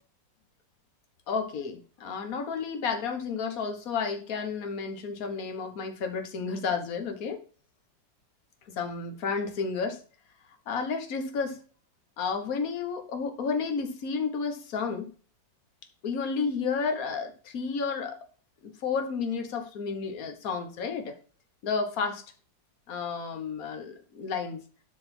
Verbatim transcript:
Okay. Uh, not only background singers, also I can mention some name of my favorite singers as well. Okay, some front singers. Uh, let's discuss. Uh, when you when I listen to a song, we only hear uh, three or uh, four minutes of mini, uh, songs, right? The fast um, uh, lines.